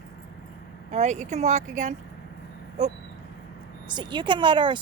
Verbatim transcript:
All right, you can walk again. Oh, so you can let our